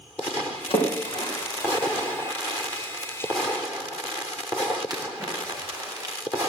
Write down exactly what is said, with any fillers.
(no speech)